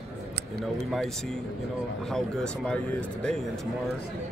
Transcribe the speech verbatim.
You know, we might see, you know, how good somebody is today and tomorrow